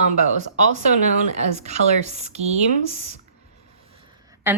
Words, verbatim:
combos, also known as color schemes. And